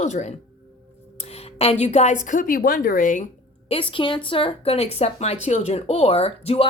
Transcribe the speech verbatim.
children. And you guys could be wondering, is Cancer going to accept my children, or do I